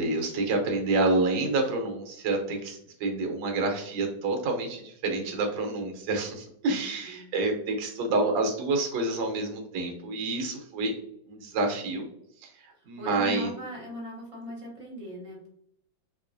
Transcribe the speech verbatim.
Você tem que aprender além da pronúncia, tem que s aprender uma grafia totalmente diferente da pronúncia. Eh, tem que estudar o as duas coisas ao mesmo tempo, e isso foi um desafio, Ou é uma mas nova é uma nova forma de aprender, né.